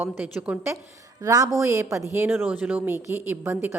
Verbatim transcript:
తెచ్చుకుంటే రాబోయే పదిహేను రోజులు మీకు ఇబ్బంది